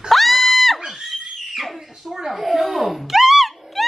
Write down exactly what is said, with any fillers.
Ah! Get it, sword out. Kill him.